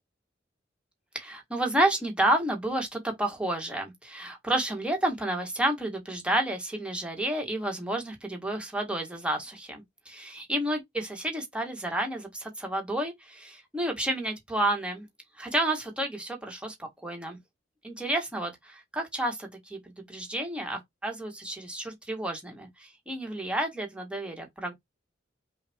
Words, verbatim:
Ну вот знаешь, недавно было что-то похожее. Прошлым летом по новостям предупреждали о сильной жаре и возможных перебоях с водой из-за засухи. И многие соседи стали заранее запасаться водой, ну и вообще менять планы. Хотя у нас в итоге все прошло спокойно. Интересно вот, как часто такие предупреждения оказываются чересчур тревожными? И не влияет ли это на доверие к прогнозам?